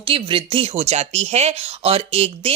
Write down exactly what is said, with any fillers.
की वृद्धि हो जाती है और एक दिन